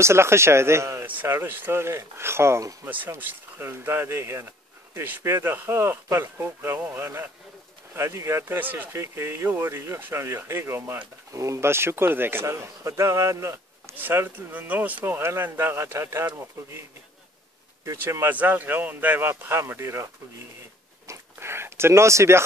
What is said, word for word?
مثلا خشه دی سارش توله خام مثلا داده هنه شپې د خپل خوب کوم نه علی ګټه شپې کې یو ور یو شام یو هیګو ما بس شکر دې کنه خدا سر نو سمو هلند دا غټار مو خوږي یو چې مزال کوم دا و په هم ډیره خوږي څه نو سی بیا